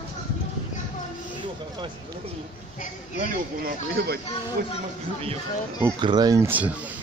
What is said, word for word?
Ukraińcy.